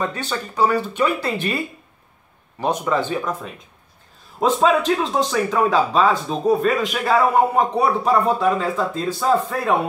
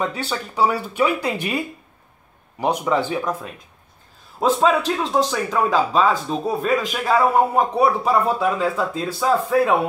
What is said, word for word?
disso aqui, pelo menos do que eu entendi, nosso Brasil é para frente. Os partidos do Centrão e da base do governo chegaram a um acordo para votar nesta terça-feira,